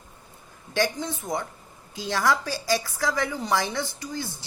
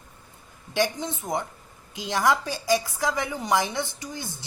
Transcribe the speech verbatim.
that means what कि यहाँ पे x का वैल्यू माइनस टू इज